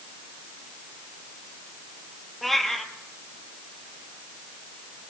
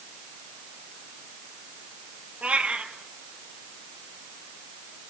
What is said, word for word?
(no speech)